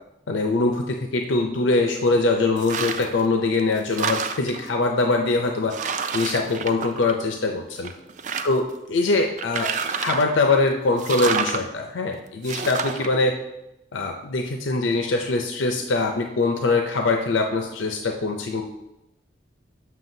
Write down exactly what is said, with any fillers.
মানে অনুভূতি থেকে একটু দূরে সরে যাওয়ার জন্য মনোযোগটাকে অন্যদিকে নেওয়ার জন্য হয়তো এই যে খাবার-দাবার দিয়ে হয়তোবা জিনিসটা আপনি কন্ট্রোল করার চেষ্টা করছেন। তো এই যে আ খাবার-দাবারের কন্ট্রোলের বিষয়টা, হ্যাঁ? এই জিনিসটা আপনি কি মানে আ দেখেছেন যে জিনিসটা আসলে স্ট্রেসটা আপনি কোন ধরনের খাবার খেলে আপনার স্ট্রেসটা কমছে কি